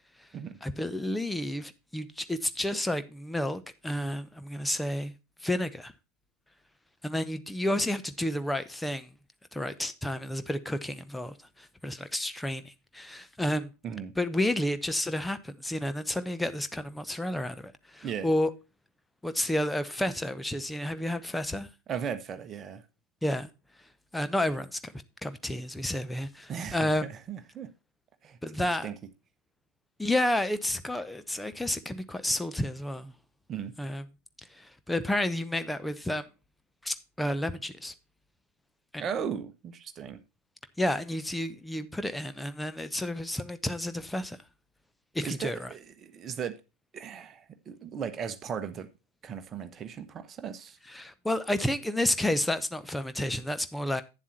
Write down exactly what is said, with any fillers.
Mhm. I believe you it's just like milk and I'm gonna say vinegar. And then you you obviously have to do the right thing at the right time, and there's a bit of cooking involved. It's like straining. Um, Mhm. but weirdly, it just sort of happens, you know, and then suddenly you get this kind of mozzarella out of it. Yeah. Or what's the other? Uh, feta, which is, you know, have you had feta? I've had feta, yeah. Yeah. Uh, not everyone's cup of, cup of tea, as we say over here. Um, but that, Stinky. yeah, it's got, it's, I guess it can be quite salty as well. Mm. Um, but apparently you make that with um, uh, lemon juice. And Oh, interesting. yeah, and you, you you put it in, and then it sort of it suddenly turns into feta if you Is do that it right. is that like as part of the kind of fermentation process? Well, I think in this case that's not fermentation. That's more like